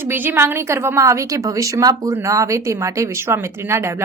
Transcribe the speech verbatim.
બીજી માંગણી કરવામાં આવી કે ભવિષ્યમાં પૂર ન આવે તે માટે વિશ્વામિત્રીના ડેવલપ